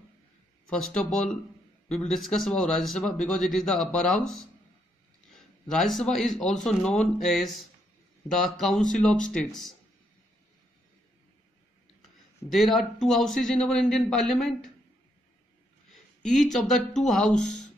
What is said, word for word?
First of all, we will discuss about Rajya Sabha because it is the upper house. Rajya Sabha is also known as the Council of States. There are two houses in our Indian Parliament. Each of the two houses